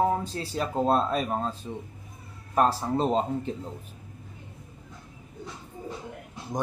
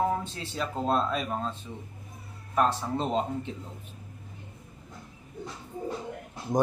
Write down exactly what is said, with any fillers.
我们这些国外爱玩啊，就大肠肉啊，很给肉。